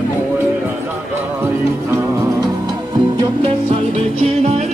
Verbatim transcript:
Muera la gaita. Yo te salvé, China.